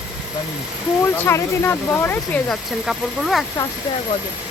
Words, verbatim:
ফুল সাড়ে তিন হাত বহরে পেয়ে যাচ্ছেন কাপড়গুলো একশো আশি টাকা গজে।